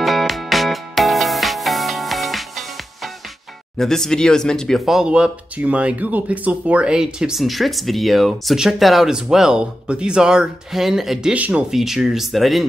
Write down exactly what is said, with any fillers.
Now this video is meant to be a follow-up to my Google Pixel four a tips and tricks video, so check that out as well, but these are ten additional features that I didn't